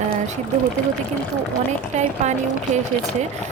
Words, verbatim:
সিদ্ধ হতে হতে কিন্তু অনেকটাই পানি উঠে এসেছে।